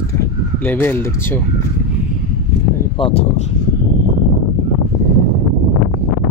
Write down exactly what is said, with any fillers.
Level দেখছো, এই পাথর।